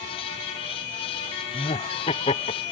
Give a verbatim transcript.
(no speech)